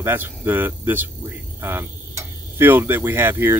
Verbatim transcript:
That's the this um, field that we have here.